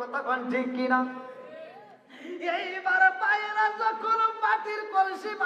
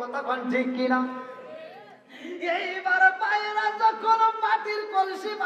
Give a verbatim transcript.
তখন ঠিক কিনা এইবার পায়রা যখন মাটির কলসি